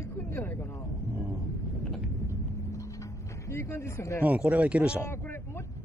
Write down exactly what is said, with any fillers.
行くんじゃないかな。うん、いい感じですよね。うん、これはいけるでしょ。あ、これも